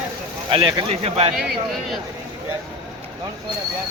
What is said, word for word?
અલે કેટલી છે ભાઈ?